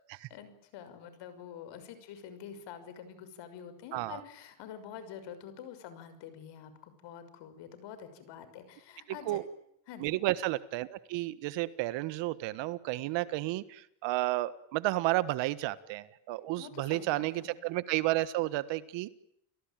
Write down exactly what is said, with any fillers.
अच्छा, मतलब वो सिचुएशन के हिसाब से कभी गुस्सा भी होते हैं, पर हाँ, अगर बहुत ज़रूरत हो तो वो सँभालते भी हैं आपको, बहुत खूब, ये तो बहुत अच्छी बात है। मेरे को अच्छा। हाँ जी। मेरे को ऐसा लगता है ना कि जैसे पेरेंट्स जो होते हैं ना, वो कहीं न कहीं अ, मतलब हमारा भला ही चाहते हैं। अ, वो उस तो भले सही चाहने के बात है। चक्कर में कई बार ऐसा हो जाता है कि